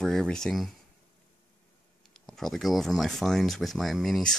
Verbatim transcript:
over everything. I'll probably go over my finds with my mini